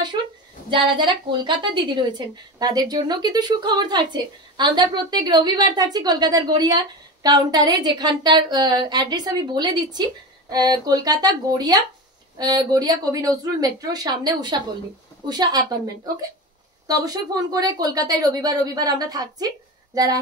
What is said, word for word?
আসুন, যারা যারা কলকাতার দিদি রয়েছেন তাদের জন্য কিন্তু সুখবর থাকছে। আমরা প্রত্যেক রবিবার থাকছি কলকাতার গড়িয়া কাউন্টারে, যেখানটার অ্যাড্রেস আমি বলে দিচ্ছি, কলকাতা গড়িয়া গড়িয়া কবি নজরুল মেট্রোর সামনে উষাপল্লী, উষা অ্যাপার্টমেন্ট। ওকে, তো অবশ্যই ফোন করে কলকাতায় রবিবার রবিবার আমরা থাকছি। যারা